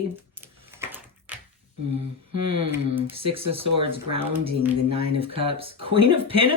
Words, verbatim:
Mm-hmm. Six of Swords, grounding. The Nine of Cups. Queen of Pentacles.